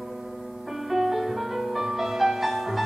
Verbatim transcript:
(no speech)